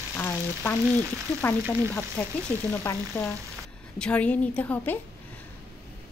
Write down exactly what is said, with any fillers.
আর পানি একটু পানি পানি ভাব থাকে, সেই জন্য পানিটা ঝরিয়ে নিতে হবে।